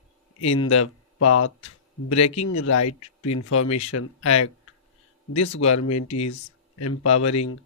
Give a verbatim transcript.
in the path breaking right to information act. This government is empowering